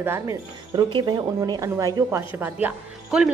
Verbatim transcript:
Minute रुके वह उन्होंने अनुयायियों को आशीर्वाद दिया। कुल